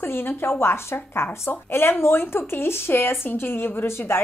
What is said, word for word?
masculino, que é o Ashtar Carson. Ele é muito clichê, assim, de livros de dark